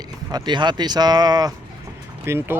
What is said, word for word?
Hati-hati sa pinto.